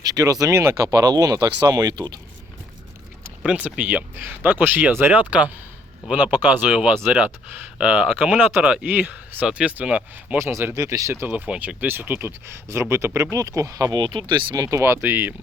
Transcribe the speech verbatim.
шкірозамінника, поролону, так само і тут. В принципі, є. Також є зарядка. Вона показує у вас заряд е, акумулятора і, соответственно, можна зарядити ще телефончик. Десь отут -от зробити приблудку, або отут десь монтувати її.